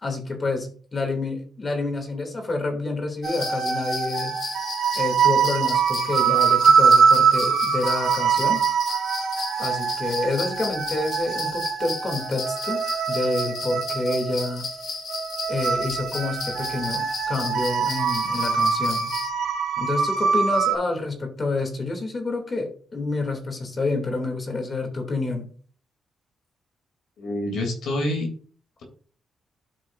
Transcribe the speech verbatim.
Así que pues la, elimi- la eliminación de esta fue re- bien recibida, casi nadie eh, tuvo problemas con que ella haya quitado esa parte de la canción. Así que es básicamente ese un poquito el contexto del por qué ella eh, hizo como este pequeño cambio en, en la canción. Entonces, ¿tú qué opinas al respecto de esto? Yo estoy seguro que mi respuesta está bien, pero me gustaría saber tu opinión. Eh, yo estoy